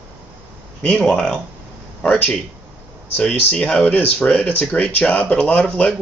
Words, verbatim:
Meanwhile, Archie. So you see how it is, Fred. It's a great job, but a lot of legwork.